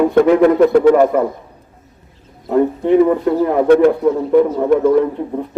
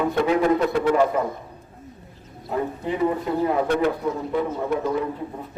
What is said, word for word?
सगळेजण सगळं असाल आणि तीन वर्ष मी आजारी असल्यानंतर माझ्या डोळ्यांची दृष्टी